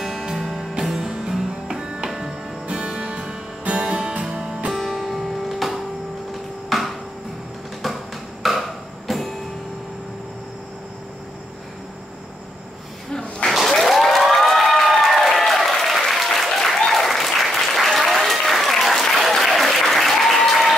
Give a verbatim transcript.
(no speech)